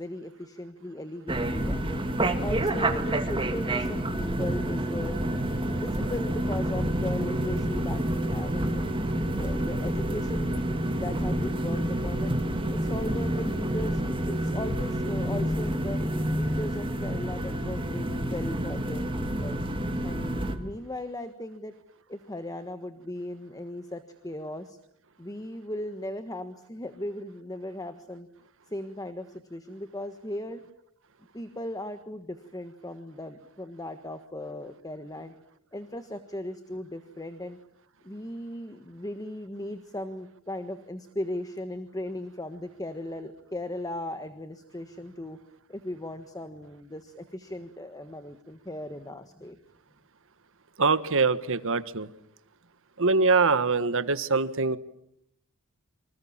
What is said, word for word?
very efficiently, elegantly. Thank you and have a pleasant evening. Well preserved. This is because of the literacy that we have, and the, the education that has been brought upon it. It's also the teachers, it's always uh, also the teachers of Kerala that were very important. And meanwhile, I think that if Haryana would be in any such chaos, we will never have we will never have some same kind of situation, because here people are too different from the from that of uh, Kerala, and infrastructure is too different, and we really need some kind of inspiration and training from the Kerala Kerala administration to, if we want some this efficient uh, management here in our state. Okay, okay, got you. I mean, yeah, I mean that is something